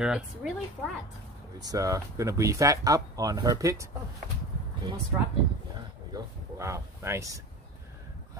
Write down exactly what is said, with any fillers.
It's really flat. It's uh, going to be fat up on her pit. Oh, I almost dropped it. Yeah, there you go. Wow, nice.